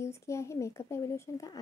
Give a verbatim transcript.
use किया है makeup revolution का